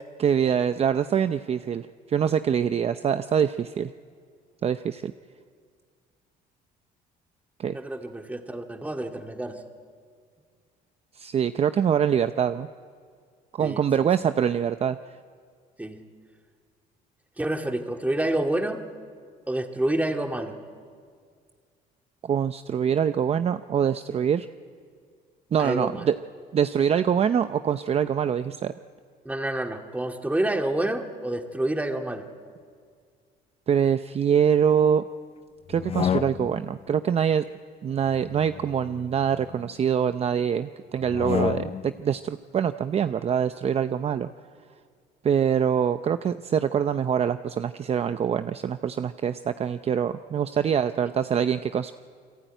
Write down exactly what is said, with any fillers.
Qué vida es. La verdad está bien difícil. Yo no sé qué elegiría. Está, está difícil. Está difícil. Yo Ok. creo que prefiero estar desnudo y estar en la cárcel. Sí, creo que es mejor en libertad, ¿no? Con, con Sí, sí, vergüenza, pero en libertad. sí. ¿Qué preferís? ¿Construir algo bueno o destruir algo malo? ¿Construir algo bueno o destruir? No, no, Algo no. malo. De- ¿destruir algo bueno o construir algo malo? Dijiste. No, no, no, no. ¿Construir algo bueno o destruir algo malo? Prefiero. Creo que construir algo bueno. Creo que nadie, nadie, no hay como nada reconocido, nadie que tenga el logro de, de destru- bueno, también, ¿verdad? Destruir algo malo. Pero creo que se recuerda mejor a las personas que hicieron algo bueno y son las personas que destacan y quiero, me gustaría, la verdad, ser alguien que cons-